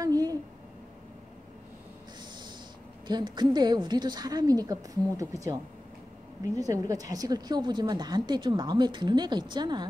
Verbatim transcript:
근데 우리도 사람이니까 부모도 그죠? 민주세 우리가 자식을 키워보지만 나한테 좀 마음에 드는 애가 있잖아.